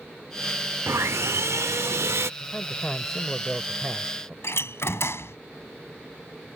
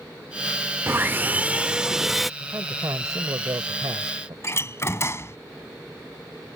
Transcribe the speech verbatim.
From time to time, similar bills will pass.